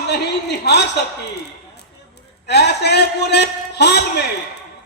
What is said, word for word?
नहीं निहार सकी। ऐसे बुरे हाल में